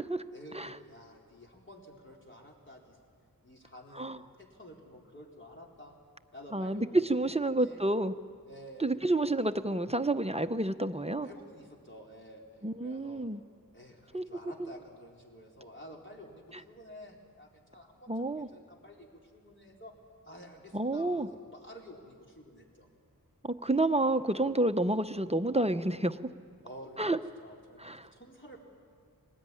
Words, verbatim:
내가 야, 니 한 번쯤 그럴 줄 알았다. 니, 니 자는 패턴을 보고 그럴 줄 알았다. 야, 너 아, 늦게 주무시는 것도, 예. 또 늦게 주무시는 것도 그럼 상사분이 알고 계셨던 거예요? 알고는 있었죠. 예. 음. 그래서 에 그럴 줄 알았다. 약간 그런 식으로 해서 야, 너 빨리 옷 입고 출근해. 야, 괜찮아. 한 번쯤 어, 괜찮으니까 빨리 입고 출근해서 아, 네, 알겠습니다. 어, 하면서 빠르게 옷 입고 출근했죠. 어, 그나마 그 정도로 넘어가 주셔서 너무 다행이네요. 어, 진짜 천사를